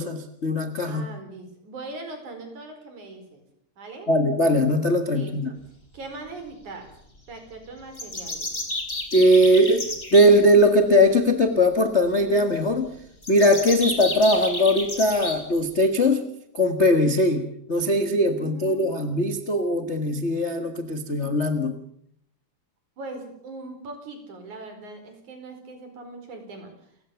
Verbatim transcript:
de una caja. Ah, listo. Voy a ir anotando todo lo que me dices, ¿vale? Vale, vale, anótalo Listo. tranquila. ¿Qué más necesitas? O sea, ¿qué otros materiales? Eh, de, de lo que te he hecho que te puede aportar una idea mejor, mira que se está trabajando ahorita los techos con P V C. No sé si de pronto los has visto o tenés idea de lo que te estoy hablando. Pues un poquito, la verdad es que no es que sepa mucho el tema,